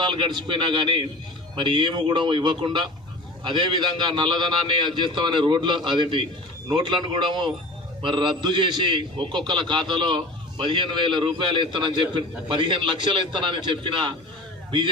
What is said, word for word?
గడిచిపోయినా కానీ మరి ఏమి కూడా ఇవ్వకుండా అదేవిధంగా నల్లధనాన్ని అది చేస్తామనే రోడ్ల అదేంటి నోట్లను కూడా మరి రద్దు చేసి ఒక్కొక్కల ఖాతాలో పదిహేను వేల రూపాయలు ఇస్తానని చెప్పి పదిహేను లక్షలు ఇస్తానని చెప్పిన